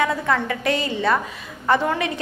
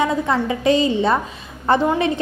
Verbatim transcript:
ഞാനത് കണ്ടിട്ടേ ഇല്ല. അതുകൊണ്ട് എനിക്ക്